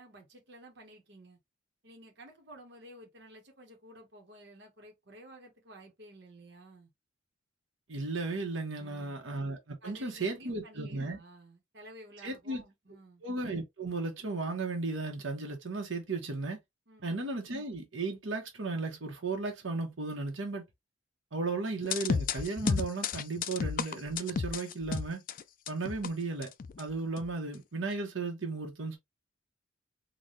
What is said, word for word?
பட்ஜெட்ல தான் பண்ணியிருக்கீங்க. நீங்க கணக்கு போடும்போதே இத்தனை லட்சம் கொஞ்சம் கூட போகும். இல்லன்னா குறை குறைவாகறதுக்கு வாய்ப்பே இல்ல இல்லையா? இல்லவே இல்லங்க. ஆ. நான் அ நான் அது கொஞ்சம் சேர்த்து முடிவு பண்ணலையா? வச்சிருந்தேன். செலவு இவ்வளோ சேர்த்து ஆகும். வச்சது ம். போக எட்டு, ஒன்பது லட்சம் வாங்க வேண்டியதா இருந்துச்சு. அஞ்சு லட்சம் தான் சேர்த்து வச்சிருந்தேன். நான் ம். என்ன நெனச்சேன் eight lakhs two nine lakhs ஒரு ஃபோர் லேக்ஸ் வாங்குனா போதும்னு நெனச்சேன். பட் அவ்வளோலாம் இல்லவே இல்லங்க. கல்யாண மண்டபம்லாம் கண்டிப்பா ஒரு ரெண்டு ரெண்டு லட்சம் ரூபாய்க்கு இல்லாம பண்ணவே முடியல. அதுவும் இல்லாம அது விநாயகர் சதுர்த்தி முகூர்த்தம்